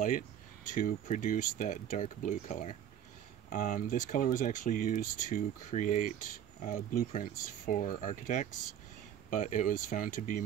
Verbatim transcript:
light to produce that dark blue color. Um, this color was actually used to create uh, blueprints for architects, but it was found to be